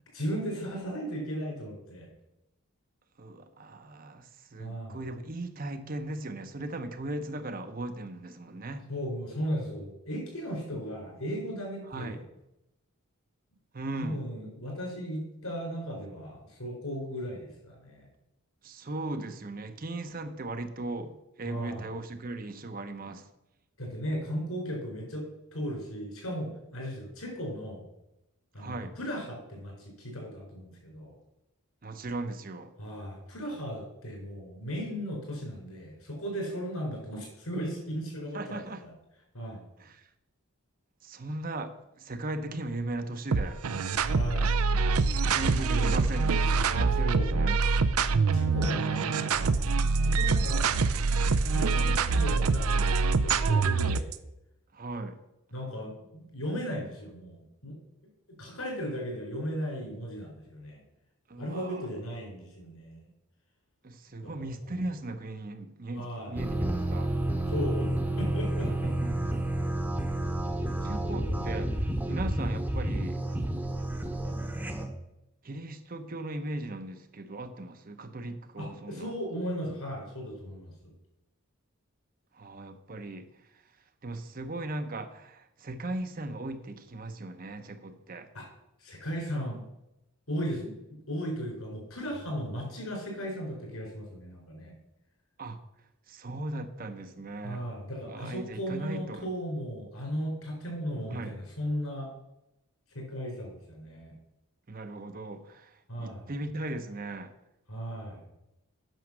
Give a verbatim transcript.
自分で探さないといけないと思って。うわー、すっごい、でもいい体験ですよね。それ多分共越だから覚えてるんですもんね。そう、そうなんですよ。駅の人が英語ダメっはい。て、うん。多分私行った中ではそこぐらいですかね。そうですよね。駅員さんって割と英語で対応しはてくれる印象があります。い。だってね、観光客めっちゃ通るし、しかも、あれですよ、チェコの、あの、はい。プラハって街聞いたことあると思うんですけど、もちろんですよ。はい。プラハってもうメインの都市なんで、そこでソロなんだと思って、すごい印象が残ってました。はい。そんな世界的にも有名な都市で、はい。英語で話せる、話せるんですね。チェコは、本当になんか、アルファベットが独特で、はい。なんか読めないんですよ、もう。もう書かれてるだけでは読めない文字なんですよね。アルうファベットじゃわないんですよね。ー、すごいミステリアスな国に見えは見えてきました。い。そう。チェコって皆さんやっぱりキリスト教のイメージなんですけど、合ってます？カトリックが多あ、そうな。そう思います。はい。そうだと思います。ああ、やっぱり。でもすごいなんか、世界遺産が多いって聞きますよね、チェコって。あ、世界遺産多いです。多いというか、もうプラハの街が世界遺産だった気がしますね、なんかね。あ、そうだったんですね。ああ、だからあそはい、じゃあ行この塔かないと。も、あの建物もみはい。たいな、そんな世界遺産ですよね。なるほど。行っはてみたいですね。い。はい。